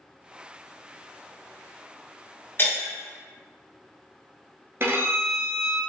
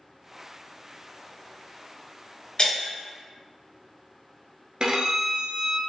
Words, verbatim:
(no speech)